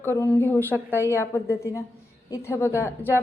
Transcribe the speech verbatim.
करून घेऊ शकता या पद्धतीनं. इथं बघा ज्या